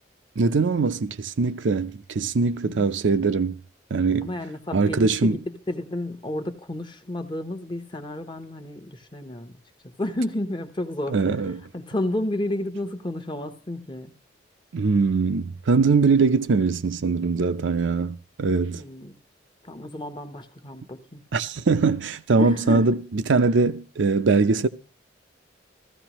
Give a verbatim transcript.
Neden olmasın? Kesinlikle. Kesinlikle tavsiye ederim. Yani Ama yani mesela birlikte arkadaşım gidip de bizim orada konuşmadığımız bir senaryo ben hani düşünemiyorum açıkçası. Bilmiyorum, çok zor. e, Hani tanıdığım biriyle gidip nasıl konuşamazsın ki? hmm, tanıdığın biriyle gitmemelisin sanırım zaten ya. Evet. Hmm. Tamam, o zaman ben başka kamp bakayım. Tamam, sana da bir tane de e, belgesel